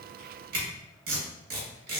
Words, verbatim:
(no speech)